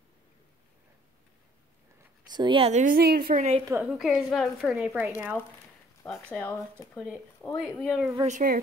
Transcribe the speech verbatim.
So yeah, there's the Infernape, but who cares about Infernape right now? Well, actually, I'll have to put it... Oh wait, we got a reverse rare.